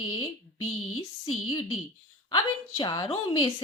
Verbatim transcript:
A B C D. अब इन चारों में से